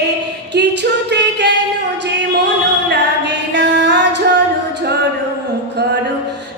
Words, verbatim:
কিছুতে কেন যে মন লাগে না ঝড় ঝড় মুখর